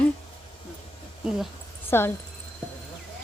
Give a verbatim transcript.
salt